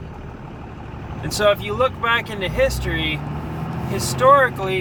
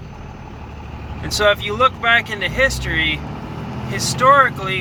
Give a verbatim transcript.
And so if you look back into history, historically,